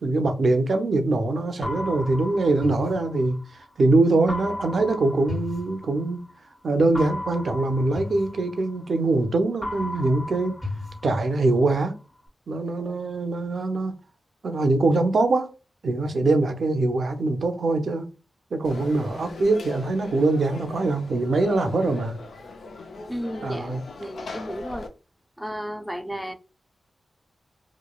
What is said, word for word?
Thì cái bật điện cắm nhiệt độ nó sẵn hết rồi thì đúng ngày nó nở ra thì thì nuôi thôi. Nó anh thấy nó cũng cũng cũng đơn giản. Quan trọng là mình lấy cái cái cái cái nguồn trứng, nó cái, những cái trại nó hiệu quả, nó nó nó nó nó, nó là những con giống tốt á thì nó sẽ đem lại cái hiệu quả cho mình tốt thôi. Chứ cái còn con nở ốc yết thì anh thấy nó cũng đơn giản, đâu có gì đâu, thì mấy nó làm hết rồi mà. Ừ, à, dạ, dạ, em hiểu rồi. À, vậy là